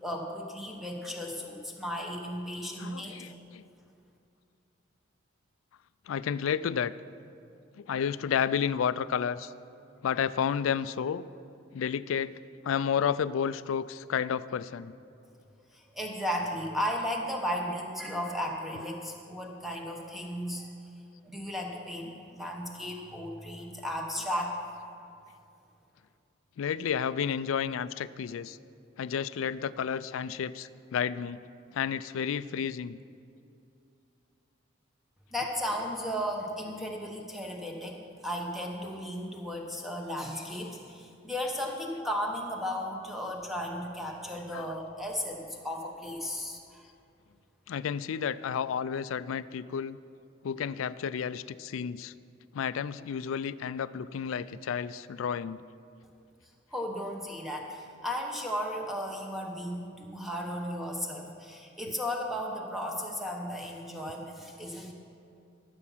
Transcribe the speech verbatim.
uh, quickly, which uh, suits my impatient nature. I can relate to that. I used to dabble in watercolors, but I found them so delicate. I am more of a bold strokes kind of person. Exactly. I like the vibrancy of acrylics. What kind of things do you like to paint? Landscape, portraits, abstract? Lately, I have been enjoying abstract pieces. I just let the colors and shapes guide me, and it's very freezing. That sounds uh, incredibly therapeutic. I tend to lean towards uh, landscapes. There's something calming about uh, trying to capture the essence of a place. I can see that I have always admired people who can capture realistic scenes. My attempts usually end up looking like a child's drawing. Oh, don't say that. I'm sure uh, you are being too hard on yourself. It's all about the process and the enjoyment, isn't it?